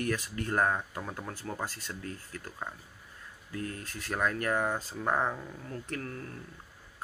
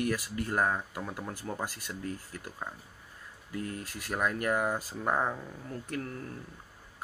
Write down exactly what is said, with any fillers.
ya sedih lah, teman-teman semua pasti sedih gitu kan. Di sisi lainnya senang, mungkin